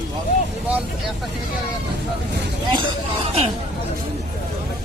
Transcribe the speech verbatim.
একটা